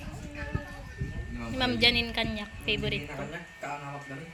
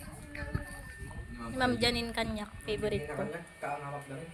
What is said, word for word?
Ma'am Janine Kanyak, favorite ko.